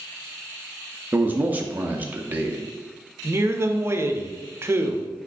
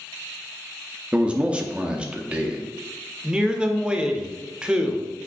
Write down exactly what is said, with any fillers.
It was no surprise to Dave. Near the moiety, too.